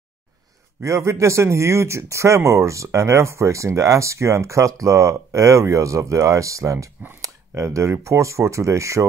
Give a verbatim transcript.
We are witnessing huge tremors and earthquakes in the Askja and Katla areas of the Iceland. Uh, the reports for today show